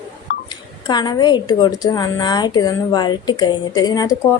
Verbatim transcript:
കണവ ഇട്ട് കൊടുത്ത് നന്നായിട്ട് ഇതൊന്ന് വഴറ്റി കഴിഞ്ഞിട്ട് ഇതിനകത്ത് കുറച്ച്